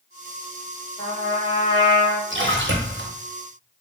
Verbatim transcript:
(no speech)